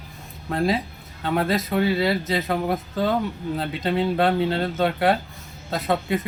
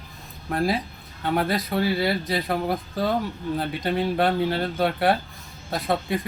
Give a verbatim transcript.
মানে আমাদের শরীরের যে সমস্ত ভিটামিন বা মিনারেল দরকার তা সব কিছু